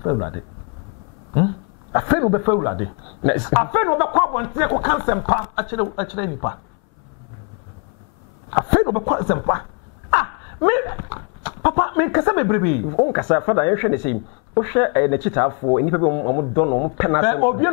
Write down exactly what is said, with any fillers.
Fewrade. Hmm? Afe no be fewrade. Afe no be kwa bonte ko kansempa akire akire nipa. Afe no be kwa sempa. Ah, me papa me kasa bebrebe. On kasa fada ye hwe ne sei. Wo hwe na chitafo nipa bi mo do no mo penase.